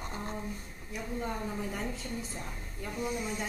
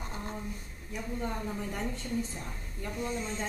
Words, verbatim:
Я була на Майдані в Чернівцях. Я була на Майдані